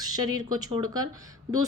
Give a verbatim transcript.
शरीर को छोड़कर दूसरे